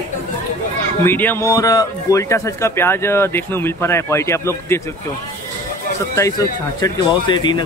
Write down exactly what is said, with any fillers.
Medium और गोल्टा size का प्याज देखने को मिल पा रहा है। क्वालिटी आप लोग देख सकते हो। सत्ताईस सौ छियासठ के भाव से तीन